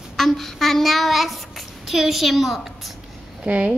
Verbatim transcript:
Um, I'm now asked to Shemot. Okay.